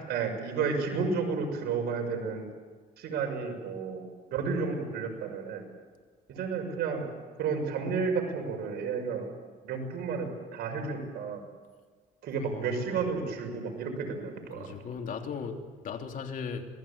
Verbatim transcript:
네, 이거에 기본적으로 들어가야 되는 시간이 뭐 몇 일 정도 걸렸다면은 이제는 그냥 그런 잡일 같은 거를 에이아이가 몇 분 만에 다 해주니까 그게 막 몇 시간으로 줄고 막 이렇게 된다니까. 그래가지고 나도 나도 사실